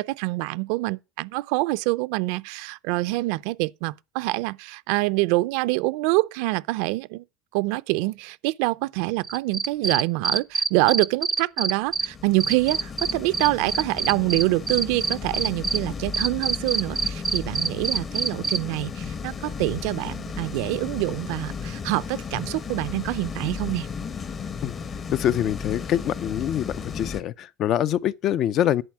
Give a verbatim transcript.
cái thằng bạn của mình, bạn nói khố hồi xưa của mình nè, rồi thêm là cái việc mà có thể là, ờ, đi rủ nhau đi uống nước hay là có thể, cùng nói chuyện, biết đâu có thể là có những cái gợi mở, gỡ được cái nút thắt nào đó. Mà nhiều khi á, có thể biết đâu lại có thể đồng điệu được tư duy, có thể là nhiều khi là chơi thân hơn xưa nữa. Thì bạn nghĩ là cái lộ trình này nó có tiện cho bạn, à, dễ ứng dụng và hợp với cái cảm xúc của bạn đang có hiện tại hay không nè? Ừm, thực sự thì mình thấy cách bạn những gì bạn vừa chia sẻ nó đã giúp ích rất mình rất là